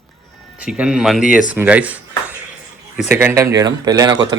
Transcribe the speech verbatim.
Chicken మంది చేస్తుంది guys, ఈ సెకండ్ టైం చేయడం. పెళ్ళైన కొత్త